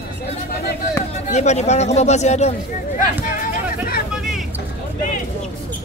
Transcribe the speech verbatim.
Di ba, di ba nakababa si Adam?